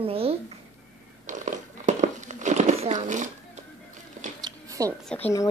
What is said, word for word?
Make some things. Okay, now